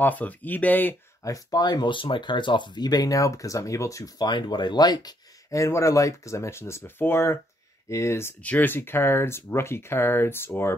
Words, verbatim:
off of eBay. I buy most of my cards off of eBay now because I'm able to find what I like. And what I like, because I mentioned this before, is jersey cards, rookie cards, or